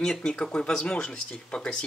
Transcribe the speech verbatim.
нет никакой возможности их погасить.